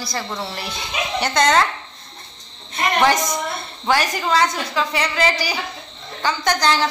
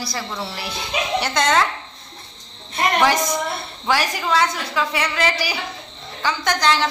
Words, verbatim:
निशा गुरुङले यता हेर भैँसीको मासु उसको फेभरेट कम त जाँगर